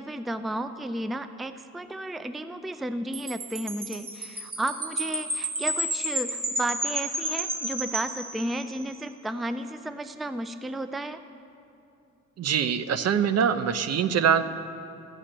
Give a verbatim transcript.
फिर दवाओं के लिए ना एक्सपर्ट और डेमो भी ज़रूरी ही लगते हैं मुझे। आप मुझे क्या कुछ बातें ऐसी हैं जो बता सकते हैं जिन्हें सिर्फ़ कहानी से समझना मुश्किल होता है? जी, असल में ना मशीन चलाना